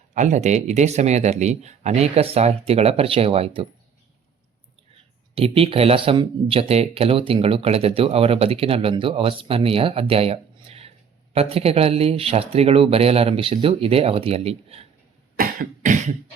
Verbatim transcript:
ಅಲ್ಲದೆ ಇದೇ ಸಮಯದಲ್ಲಿ ಅನೇಕ ಸಾಹಿತಿಗಳ ಪರಿಚಯವಾಯಿತು. ಟಿ ಪಿ ಕೈಲಾಸಂ ಜೊತೆ ಕೆಲವು ತಿಂಗಳು ಕಳೆದದ್ದು ಅವರ ಬದುಕಿನಲ್ಲೊಂದು ಅವಿಸ್ಮರಣೀಯ ಅಧ್ಯಾಯ. ಪತ್ರಿಕೆಗಳಲ್ಲಿ ಶಾಸ್ತ್ರಿಗಳು ಬರೆಯಲಾರಂಭಿಸಿದ್ದು ಇದೇ ಅವಧಿಯಲ್ಲಿ.